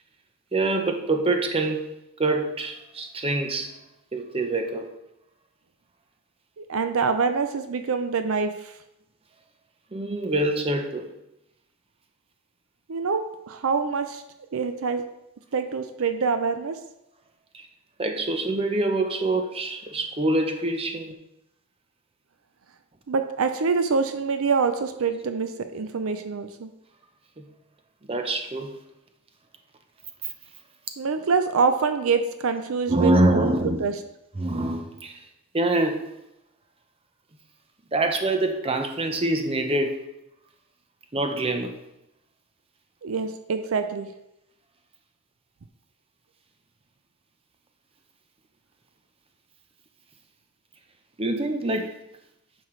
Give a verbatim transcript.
Yeah, but puppets can cut strings if they wake up. And the awareness has become the knife. Hmm, well said, though. You know how much it has it's like to spread the awareness. Like social media workshops, school education. But actually, the social media also spread the misinformation also. That's true. Middle class often gets confused with whom to trust. Yeah, that's why the transparency is needed, not glamour. Yes, exactly. Do you think like